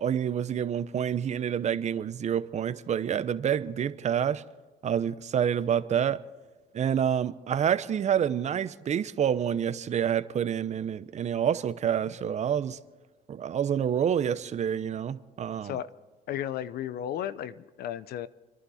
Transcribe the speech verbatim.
all he needed was to get one point. He ended up that game with zero points. But yeah, the bet did cash. I was excited about that. And um, I actually had a nice baseball one yesterday I had put in, and it and it also cashed. So I was I was on a roll yesterday, you know. Um, so are you gonna like re-roll it like uh, to